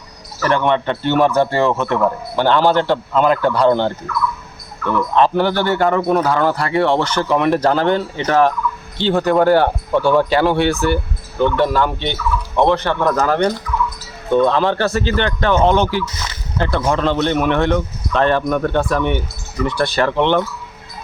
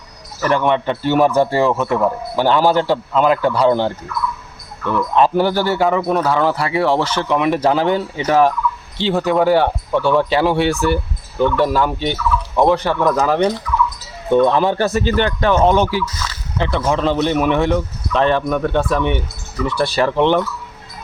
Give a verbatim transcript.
এরকম একটা টিউমার জাতীয় হতে পারে, মানে আমার একটা আমার একটা ধারণা আর কি। তো আপনাদের যদি কারোর কোনো ধারণা থাকে অবশ্যই কমেন্টে জানাবেন এটা কি হতে পারে অথবা কেন হয়েছে, রোগটার নাম কি, অবশ্যই আপনারা জানাবেন। তো আমার কাছে কিন্তু একটা অলৌকিক একটা ঘটনা বলেই মনে হইল, তাই আপনাদের কাছে আমি জিনিসটা শেয়ার করলাম।